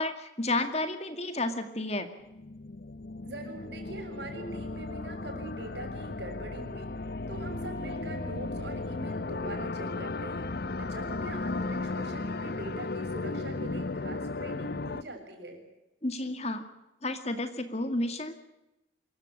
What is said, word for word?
और जानकारी भी दी जा सकती है। जरूर, देखिए हमारी टीम में भी ना कभी डेटा की गड़बड़ी हुई तो हम सब मिलकर नोट्स और ईमेल दोबारा चेक करते हैं। अच्छा, तो क्या अंतरिक्ष मिशनों में डेटा की सुरक्षा के लिए खास ट्रेनिंग दी जाती है? जी हाँ, हर सदस्य को मिशन